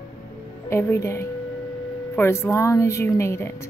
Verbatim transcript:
every day for as long as you need it.